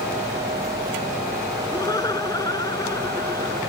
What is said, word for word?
(no speech)